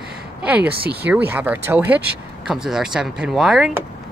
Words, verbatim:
And you'll see here we have our tow hitch. Comes with our seven pin wiring.